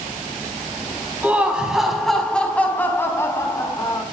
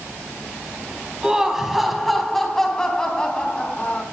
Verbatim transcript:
(no speech)